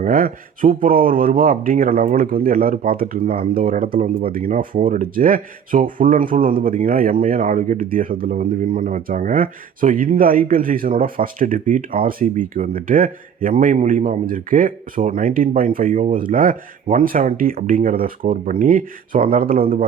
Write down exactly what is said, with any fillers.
Super over வருமா அப்படிங்கிற லெவலுக்கு வந்து எல்லோரும் பார்த்துட்டு இருந்தால் அந்த ஒரு இடத்துல வந்து பார்த்திங்கன்னா ஃபோர் அடிச்சு ஸோ ஃபுல் அண்ட் ஃபுல் வந்து பார்த்திங்கன்னா எம்ஐயை நாலு விக்கெட் வித்தியாசத்தில் வந்து வின் பண்ண வச்சாங்க. ஸோ இந்த ஐபிஎல் சீசனோட ஃபஸ்ட்டு டிஃபீட் ஆர்சிபிக்கு வந்துட்டு எம்ஐ மூலியமாக அமைஞ்சிருக்கு. So nineteen point five ஓவர்ஸில் one seventy அப்படிங்கிறத ஸ்கோர் பண்ணி ஸோ அந்த இடத்துல வந்து